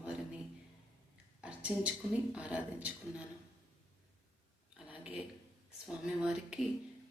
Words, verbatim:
వారిని అర్చించుకుని ఆరాధించుకున్నాను. అలాగే స్వామివారికి